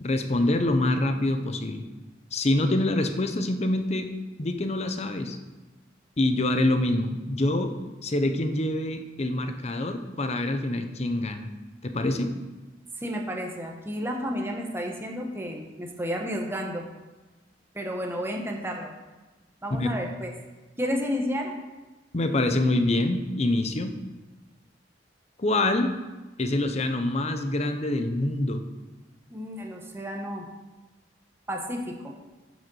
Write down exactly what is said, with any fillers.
responder lo más rápido posible. Si no tienes la respuesta, simplemente di que no la sabes y yo haré lo mismo. Yo seré quien lleve el marcador para ver al final quién gana. ¿Te parece? Sí, me parece. Aquí la familia me está diciendo que me estoy arriesgando, pero bueno, voy a intentarlo. Vamos Bien. a ver, pues. ¿Quieres iniciar? Me parece muy bien. Inicio. ¿Cuál es el océano más grande del mundo? El océano Pacífico.